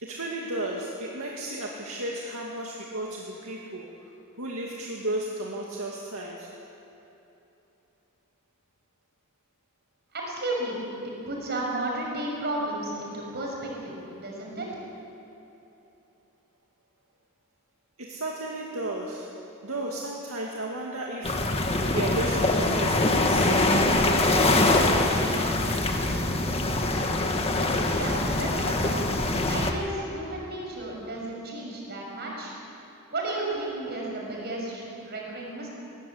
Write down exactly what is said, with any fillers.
It really does. It makes you appreciate how much we owe to the people who lived through those tumultuous times. Absolutely. It puts our modern day problems into perspective, doesn't it? It certainly does. Though sometimes I wonder if we are just using it as an escape. I guess human nature doesn't change that much. What do you think is the biggest recurring mistake?